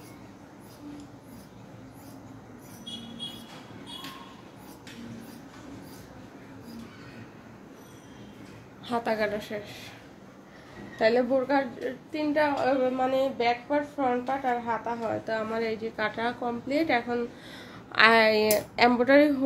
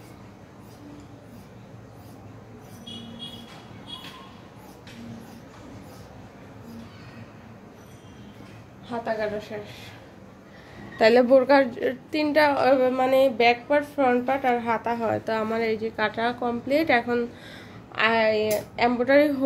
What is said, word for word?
হাতা কাটা শেষ। তাহলে বোরকার তিনটা মানে ব্যাক পার্ট, ফ্রন্ট পার্ট আর হাতা হয়। তো আমার এই যে কাটা কমপ্লিট। এখন এমব্রয়ডারি